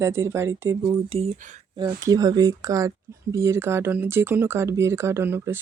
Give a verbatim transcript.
দাদের বাড়িতে বৌদি কীভাবে কার্ড বিয়ের কার্ড অন্য যে কোনো কার্ড বিয়ের কার্ড অন্নপ্রাশন